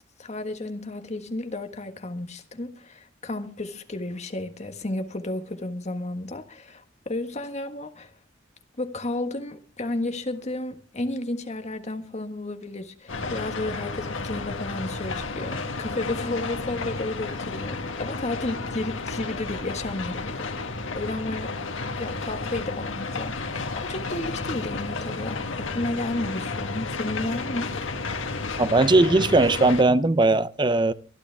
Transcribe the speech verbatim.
Sadece hani tatil için değil, dört ay kalmıştım. Kampüs gibi bir şeydi Singapur'da okuduğum zaman da. O yüzden galiba ve kaldığım yani yaşadığım en ilginç yerlerden falan olabilir. Biraz böyle herkes bittiğinde falan dışarı çıkıyor. Kafede falan olsak da böyle oturuyor. Ama tatil yeri gibi de değil, yaşam yeri gibi. O yüzden böyle ya, tatlıydı bence. Ama çok da ilginç değildi yani tabii. Aklıma gelmedi şu an. Senin var mı? Ha, bence ilginç bir yermiş. Ben beğendim bayağı.